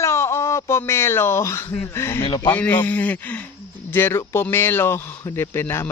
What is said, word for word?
Oh, pomelo. Pomelo pangkep. Ini jeruk pomelo D P nama.